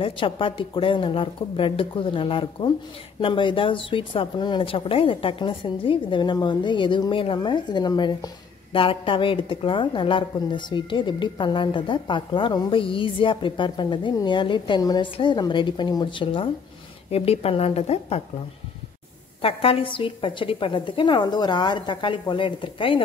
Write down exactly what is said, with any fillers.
சப்பாத்தி கூட இது நல்லாயிருக்கும், ப்ரெட்டுக்கும் இது நல்லாயிருக்கும். நம்ம ஏதாவது ஸ்வீட் சாப்பிடணும்னு நினச்சா கூட இதை டக்குன்னு செஞ்சு இதை நம்ம வந்து எதுவுமே இல்லாமல் இதை நம்ம டேரெக்டாகவே எடுத்துக்கலாம். நல்லாயிருக்கும் இந்த ஸ்வீட்டு. இது எப்படி பண்ணலான்றதை பார்க்கலாம். ரொம்ப ஈஸியாக ப்ரிப்பேர் பண்ணுறது, நியர்லி டென் மினிட்ஸில் நம்ம ரெடி பண்ணி முடிச்சிடலாம். எப்படி பண்ணலான்றதை பார்க்கலாம். தக்காளி ஸ்வீட் பச்சடி பண்ணுறதுக்கு நான் வந்து ஒரு ஆறு தக்காளி போல் எடுத்திருக்கேன். இந்த